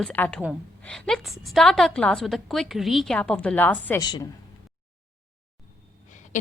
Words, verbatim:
at home. Let's start our class with a quick recap of the last session.